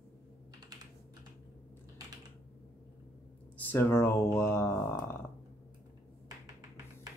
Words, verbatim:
several uh,